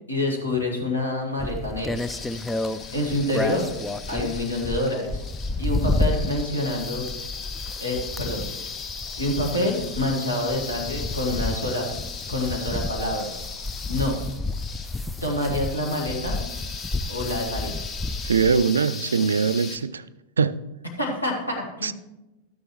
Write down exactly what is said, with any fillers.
Y descubres una maleta negra. Denniston Hill, en su interior brass walking. Hay un millón de dólares y un papel mencionando, eh, perdón, y un papel manchado de sangre con una sola, con una sola palabra. No. ¿Tomarías la maleta o la dejarías? Sí, de una, sin miedo al éxito.